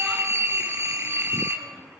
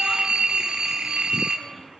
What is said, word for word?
(no speech)